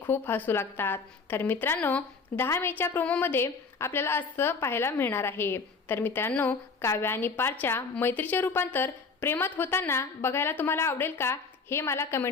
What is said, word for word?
खूप हसू लागतात। तर मित्रांनो, दहा मेच्या प्रोमोमध्ये आपल्याला असं पाहायला मिळणार आहे। तर मित्रांनो, काव्य आणि पारच्या मैत्रीचे रूपांतर प्रेमात होताना बघायला तुम्हाला आवडेल का, हे मला कमेंट